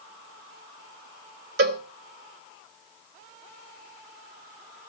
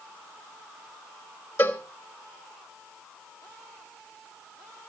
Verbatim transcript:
(no speech)